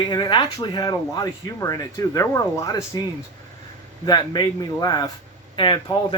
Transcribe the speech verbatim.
And it actually had a lot of humor in it too. There were a lot of scenes that made me laugh, and Paul